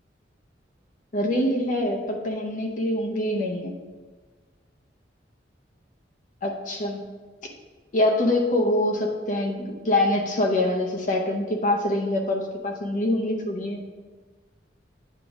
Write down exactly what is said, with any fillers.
Ring है पर पहनने के लिए उंगली नहीं है। अच्छा, या तो देखो वो हो सकते हैं प्लैनेट्स वगैरह, जैसे सैटर्न के पास रिंग है पर उसके पास उंगली उंगली थोड़ी है।